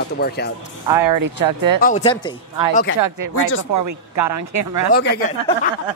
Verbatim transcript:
The workout. I already chucked it. Oh, it's empty. I okay. chucked it right just... before we got on camera. Okay, good.